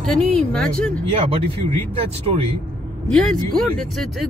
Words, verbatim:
Can you imagine? Uh, yeah, but if you read that story... Yeah, it's you, good. It's, it's,